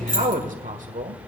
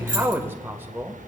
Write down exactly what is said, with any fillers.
how it is possible